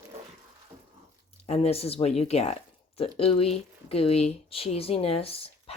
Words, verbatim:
And this is what you get. The ooey gooey cheesiness